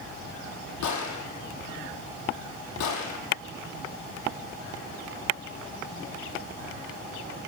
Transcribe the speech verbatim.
(no speech)